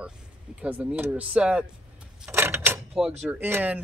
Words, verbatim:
because the meter is set, plugs are in.